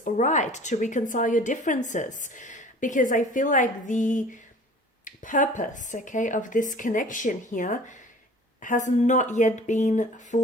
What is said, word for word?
right to reconcile your differences, because I feel like the purpose, okay, of this connection here has not yet been fully